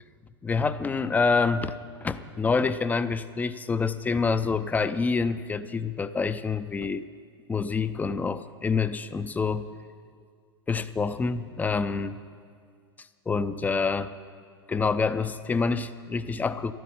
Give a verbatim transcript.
Wir hatten ähm, neulich in einem Gespräch so das Thema so K I in kreativen Bereichen wie Musik und auch Image und so besprochen. Ähm, und äh, genau, wir hatten das Thema nicht richtig abgerundet.